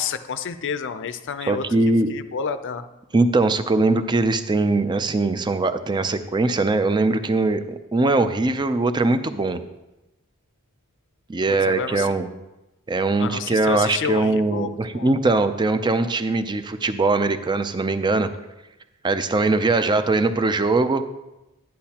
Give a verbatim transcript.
Nossa, com certeza, mano. Esse também é Só outro que eu que fiquei boladão. Então, só que eu lembro que eles têm, assim, são, va- tem a sequência, né? Eu lembro que um, um é horrível e o outro é muito bom. E Putz, é agora que é você. um, é um Mas de que vocês estão eu acho que é assistindo um. horrível. Então, tem um que é um time de futebol americano, se não me engano. Aí eles estão indo viajar, estão indo pro jogo.